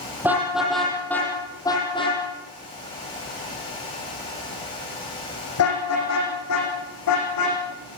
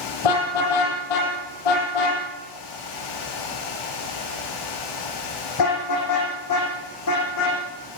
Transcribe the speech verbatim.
(no speech)